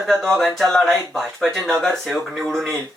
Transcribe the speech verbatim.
त्या दोघांच्या लढाईत भाजपाचे नगरसेवक निवडून येईल.